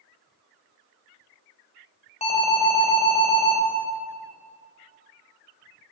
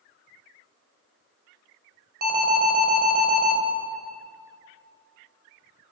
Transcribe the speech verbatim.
(no speech)